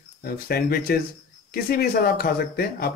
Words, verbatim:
Sandwiches, किसी भी साथ आप खा सकते हैं। आप